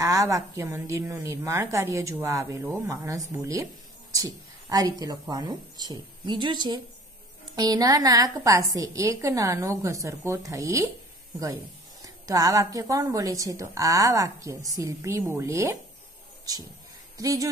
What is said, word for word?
આ વાક્ય મંદિરનું નિર્માણ કાર્ય જોવા આવેલો માણસ બોલે છે. આ રીતે લખવાનું છે. બીજું છે એના નાક પાસે એક નાનો ઘસરકો થઈ ગયો. તો આ વાક્ય કોણ બોલે છે? તો આ વાક્ય શિલ્પી બોલે છે. ત્રીજું